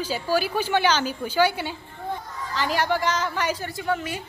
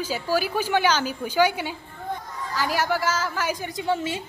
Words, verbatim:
खुश आहे, पोरी खुश म्हणले आम्ही खुश, होय की नाही. आणि हा बघा माहेश्वरची मम्मी